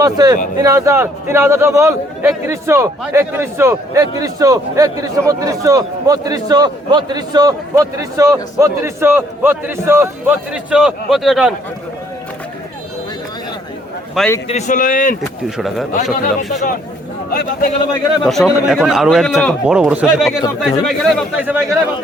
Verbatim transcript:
আছে তিন হাজার তিন হাজার ডবল একত্রিশশো একত্রিশশো একত্রিশশো একত্রিশশো বত্রিশশো বত্রিশশো বত্রিশশো বত্রিশশো বত্রিশশো বত্রিশশো বত্রিশশো বত্রিশ টান ভাই একত্রিশশো লেন একত্রিশশো টাকা দর্শক নিলাম দর্শক এখন আরো এক বড় বড়